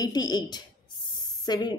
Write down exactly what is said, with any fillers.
eighty-eight, seven,